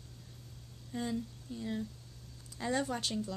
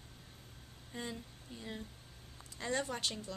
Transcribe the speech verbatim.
And, you know, I love watching vlogs.